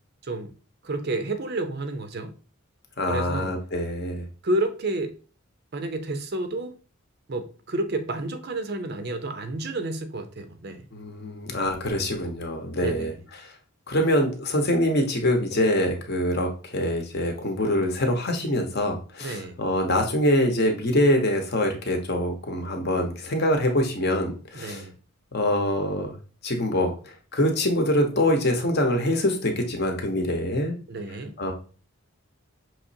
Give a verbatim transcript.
좀 그렇게 해 보려고 하는 거죠. 그래서 아 네. 그렇게 만약에 됐어도 뭐 그렇게 만족하는 삶은 아니어도 안주는 했을 것 같아요. 네. 음 아 그러시군요. 네. 네네. 그러면 선생님이 지금 이제 그렇게 이제 공부를 새로 하시면서 네. 어 나중에 이제 미래에 대해서 이렇게 쪼끔 한번 생각을 해 보시면 네. 어 지금 뭐 그 친구들은 또 이제 성장을 했을 수도 있겠지만 그 미래에 네. 어